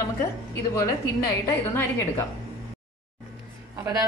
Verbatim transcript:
നമുക്ക് ഇതുപോലെ തിന്നായിട്ട് ഇതൊന്ന് അരിഞ്ഞെടുക്കാം. അപ്പൊ